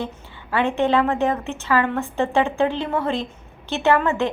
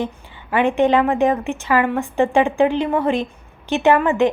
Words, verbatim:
आणि तेलामध्ये अगदी छान मस्त तडतडली मोहरी की त्यामध्ये